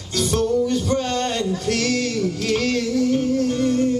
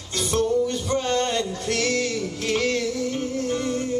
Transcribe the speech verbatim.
It's always bright and clear.